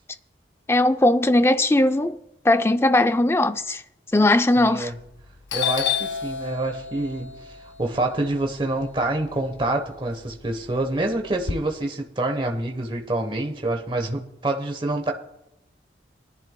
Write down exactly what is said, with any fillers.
É um ponto negativo para quem trabalha home office. Você não acha, não? Sim, é. Eu acho que sim, né? Eu acho que o fato de você não estar em contato com essas pessoas, mesmo que assim vocês se tornem amigos virtualmente, eu acho, mas o fato de você não estar